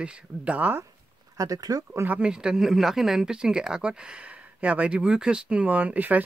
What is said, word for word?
Ich da hatte Glück und habe mich dann im Nachhinein ein bisschen geärgert. Ja, weil die Wühlkisten waren, ich weiß